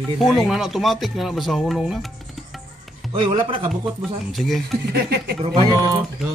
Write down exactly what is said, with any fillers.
Hunong na, automatic na na ba sa hunong na? Oy, wala pa na kabukot ba sa? Sige. Pero